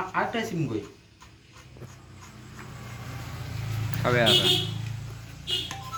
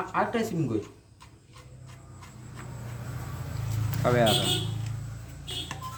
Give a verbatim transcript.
আরেকটা সিম কই হবে আর